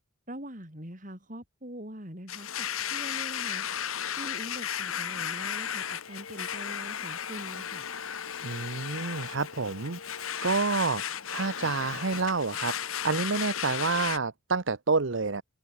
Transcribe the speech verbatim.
ระหว่างนะคะครอบครัวนะคะกับเพื่อนเนี่ยนะคะมีมีบทบาทยังไงบ้างคะกับการเปลี่ยนแปลงของคุณน่ะค่ะอืมครับผมก็ถ้าจะให้เล่าอะครับอันนี้ไม่แน่ใจว่าตั้งแต่ต้นเลยนะ